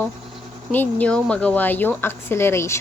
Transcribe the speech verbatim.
ninyo magawa yung acceleration.